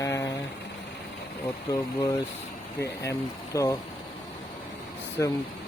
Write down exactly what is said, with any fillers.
Otobus P M to Sem